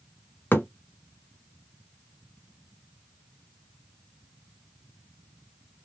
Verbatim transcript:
(no speech)